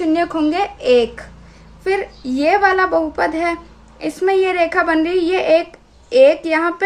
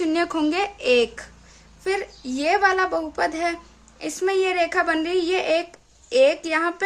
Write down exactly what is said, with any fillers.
शून्य होंगे एक। फिर ये वाला बहुपद है, इसमें ये रेखा बन रही, ये एक एक यहाँ पे